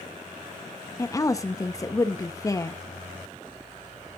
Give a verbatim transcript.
And Allison thinks it wouldn't be fair.